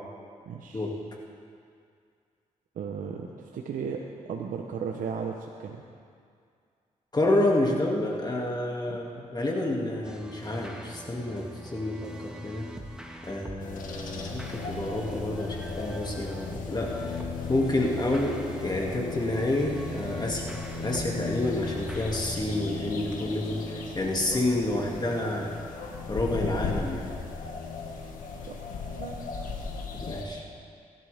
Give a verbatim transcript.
ماشي. أه تفتكري ايه اكبر قارة فيها عدد سكان؟ قارة مش دولة، آه غالبا. آه، مش عارف، استنى استنى أفكر كده. آه ممكن تبقى أوروبا برضه عشان فيها روسيا. لا، ممكن أو يعني كانت النهاية آه آسيا. آسيا تقريبا عشان فيها الصين والهند وكل دي. يعني الصين لوحدها ربع العالم. ماشي.